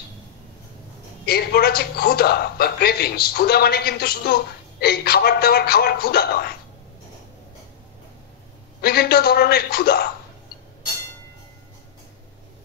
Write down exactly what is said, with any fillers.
এরপর আছে ক্ষুধা বা ক্রেভিংস। ক্ষুধা মানে কিন্তু শুধু এই খাবার দাবার খাওয়ার ক্ষুধা নয়, বিভিন্ন ধরনের ক্ষুধা।